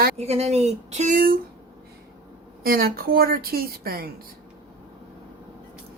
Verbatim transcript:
You're going to need two and a quarter teaspoons.